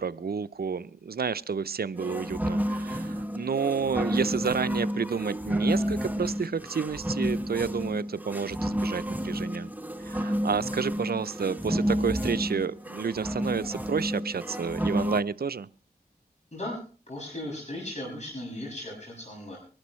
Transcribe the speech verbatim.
прогулку, зная, чтобы всем было уютно. Но если заранее придумать несколько простых активностей, то я думаю, это поможет избежать напряжения. А скажи, пожалуйста, после такой встречи людям становится проще общаться и в онлайне тоже? Да, после встречи обычно легче общаться онлайн.